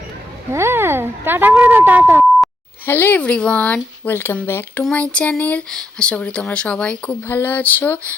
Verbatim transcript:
হ্যাঁ টাটা করে দাও, tata. Hello everyone, welcome back to my channel. আশা করি তোমরা সবাই খুব ভালো আছো।